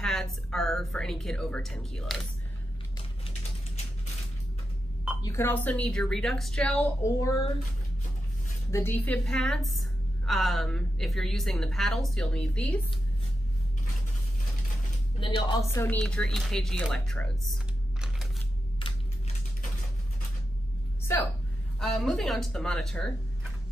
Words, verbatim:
pads are for any kid over ten kilos. You could also need your Redux gel or the defib pads. Um, if you're using the paddles, you'll need these. And then you'll also need your E K G electrodes. So, uh, moving on to the monitor.